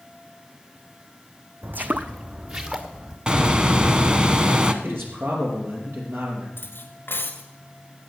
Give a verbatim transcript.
It is probable that he did not